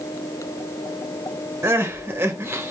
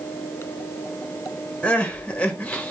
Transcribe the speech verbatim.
(no speech)